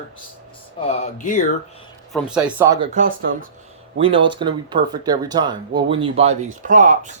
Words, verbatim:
uh, gear from, say, Saga Customs, we know it's going to be perfect every time. Well, when you buy these props,